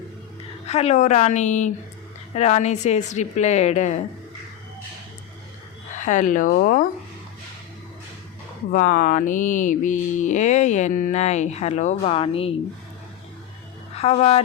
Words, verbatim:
Hello, Rani. Rani says replied, hello, Vani, V A N I. Hello, Vani. How are